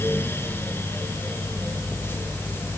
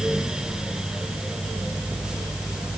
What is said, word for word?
(no speech)